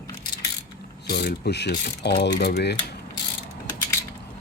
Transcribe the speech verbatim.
So we'll push this all the way